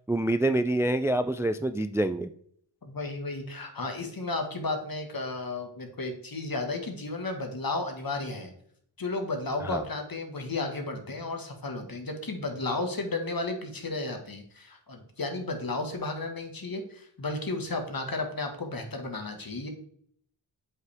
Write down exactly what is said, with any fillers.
उम्मीदें मेरी ये हैं कि आप उस रेस में जीत जाएँगे। वही, वही। हाँ, इसी में आपकी बात में एक अ, मेरे को एक चीज़ याद आई कि जीवन में बदलाव अनिवार्य है। जो लोग बदलाव को हाँ, अपनाते हैं, वही आगे बढ़ते हैं और सफल होते हैं, जबकि बदलाव से डरने वाले पीछे रह जाते हैं। और यानी बदलाव से भागना नहीं चाहिए, बल्कि उसे अपनाकर अपने आप को बेहतर बनाना चाहिए।